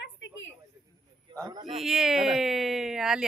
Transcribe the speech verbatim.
ये आलिया